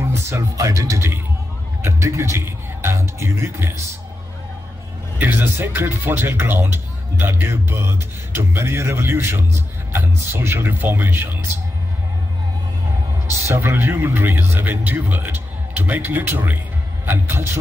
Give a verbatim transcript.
self-identity, a dignity and uniqueness. It is a sacred fertile ground that gave birth to many revolutions and social reformations. Several human races have endeavored to make literary and cultural